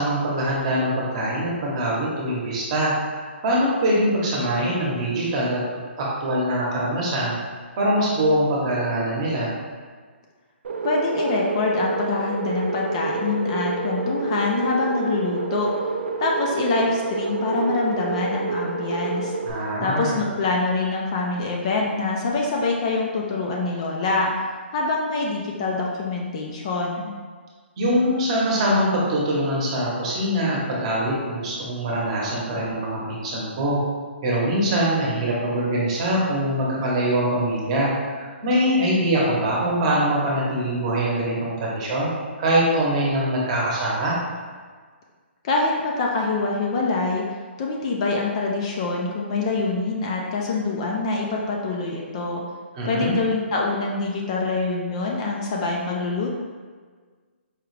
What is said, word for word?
Ang paghahanda ng pagkain at pag-awit tuwing pista. Paano pwedeng pagsamahin ng digital at aktuwal na karanasan para mas buo ang pag-aalaala nila? Pwedeng i-record ang paghahanda ng pagkain at kwentuhan habang nagluluto. Tapos i-livestream para maramdaman ang ambience. Tapos Ah, magplano rin ng family event na sabay-sabay kayong tuturuan ni Lola habang may digital documentation. yung sa kasamang pagtutulungan sa kusina at pag-awit, gusto kong maranasan pa rin ng mga pinsan ko. Pero minsan, nahihirap mag-organisa kung magkakalayo ang pamilya. May idea ka ba kung paano mapanatiling buhay ang ganitong tradisyon? Kahit online lang nagkakasama? Kahit magkakahiwa-hiwalay, tumitibay ang tradisyon kung may layunin at kasunduan na ipagpatuloy ito. Pwedeng Mhm. gawing taunang digital reunion ang sabayang magluluto